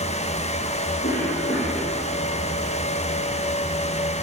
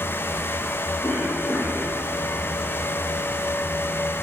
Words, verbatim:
(no speech)